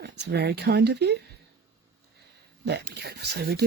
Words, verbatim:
That's very kind of you. There we go. So we give